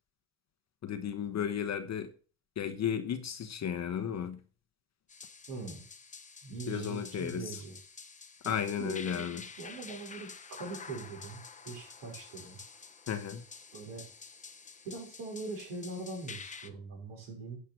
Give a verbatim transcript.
O dediğim bölgelerde ya ye iç sıç yani, anladın mı? Hı. Biraz Yiyeceğin ona içeceğin kayarız. gelecek. Aynen öyle abi. Ya ama bana böyle Kadıköy dedi, Beşiktaş dedi. Hı hı. Böyle biraz daha böyle şeylerden de istiyorum ben. Nasıl diyeyim?